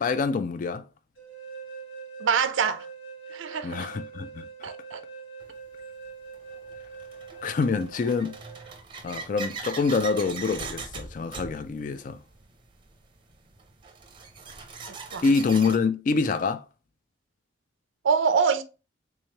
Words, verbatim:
빨간 동물이야? 맞아. 그러면 지금 아 그럼 조금 더 나도 물어보겠어. 정확하게 하기 위해서. 좋아. 이 동물은 입이 작아? 어, 어, 이,